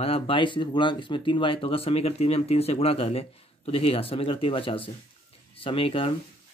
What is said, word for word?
हमारा बाईस गुणा इसमें तीन बाई, तो अगर समीकरण तीन में हम तीन से गुणा कर लें तो देखिएगा समीकरण तीन बाई चार से, समीकरण